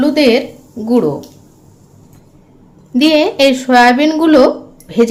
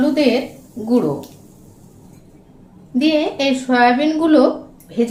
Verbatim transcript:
হলুদের গুঁড়ো দিয়ে এই সয়াবিনগুলো ভেজে